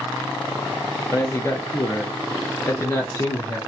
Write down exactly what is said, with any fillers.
Finally got cooler. I did not seem to have